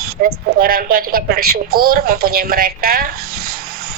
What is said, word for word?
Terus orang tua juga bersyukur mempunyai mereka.